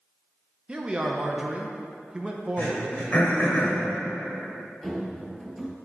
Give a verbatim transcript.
Here we are, Marjorie. He went forward.